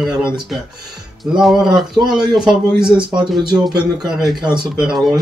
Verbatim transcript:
despre. La ora actuală eu favorizez patru G-ul pentru că are ecran Super AMOLED